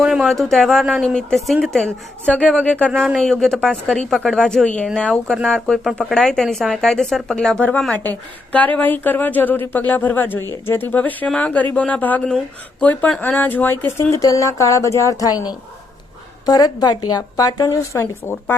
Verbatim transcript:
મળતું તહેવારના નિમિત્તે સિંગતેલ સગે વગે કરનારને યોગ્ય તપાસ કરી પકડવા જોઈએ અને આવું કરનાર કોઈ પણ પકડાય તેની સામે કાયદેસર પગલાં ભરવા માટે કાર્યવાહી કરવા જરૂરી પગલાં ભરવા જોઈએ, જેથી ભવિષ્યમાં ગરીબોના ભાગનું કોઈ પણ અનાજ હોય કે સિંગતેલના કાળા બજાર થાય નહીં. ભરત Bhatia, Patan news twenty four.